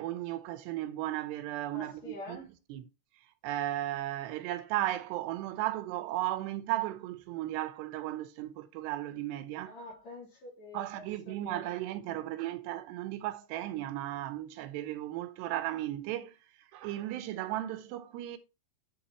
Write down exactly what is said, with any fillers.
ogni occasione è buona per un Ah sì, aperitivo, eh? sì. Eh, in realtà, ecco, ho notato che ho, ho aumentato il consumo di alcol da quando sto in Portogallo di media, Ah, penso te, cosa che io penso prima te. praticamente ero praticamente, non dico astemia, ma cioè bevevo molto raramente e invece da quando sto qui